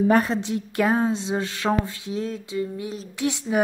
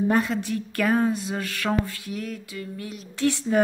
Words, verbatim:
Mardi quinze janvier deux mille dix-neuf.